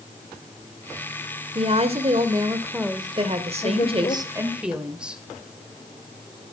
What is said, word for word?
The eyes of the old man were closed. They had the same tastes and feelings.